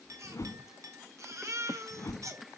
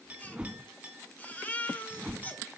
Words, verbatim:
(no speech)